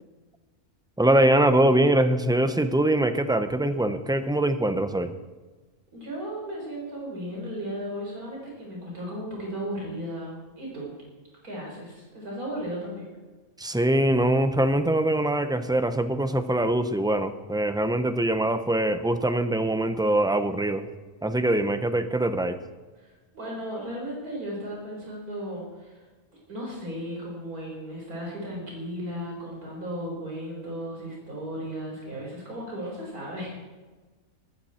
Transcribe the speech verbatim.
Hola Diana, todo bien, gracias a Dios. Y tú dime, ¿qué tal? ¿Qué te encuentras? ¿Qué, cómo te encuentras hoy? Yo me siento bien el día de hoy, solamente que me encuentro como un poquito aburrida. ¿Y tú? ¿Qué haces? ¿Estás aburrido también? Sí, no, realmente no tengo nada que hacer. Hace poco se fue la luz y bueno, eh, realmente tu llamada fue justamente en un momento aburrido. Así que dime, ¿qué te, qué te traes? Bueno, realmente yo estaba pensando, no sé, como en estar así tranquila, contando cuentos, historias, que a veces como que uno se sabe.